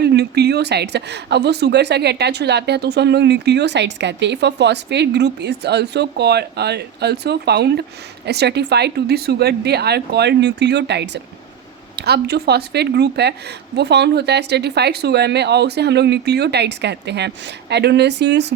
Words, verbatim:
Nucleosides, अब वो sugar से अटैच हो जाते हैं तो उसको हम लोग न्यूक्लियोसाइड्स कहते हैं। If a phosphate group is also called also found stratified to the sugar they are called nucleotides. अब जो फॉस्फेट ग्रुप है वो फाउंड होता है स्ट्रेटिफाइड शुगर में और उसे हम लोग न्यूक्लियोटाइड्स कहते हैं। एडेनोसिन्स